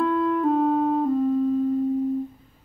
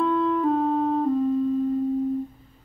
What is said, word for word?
(no speech)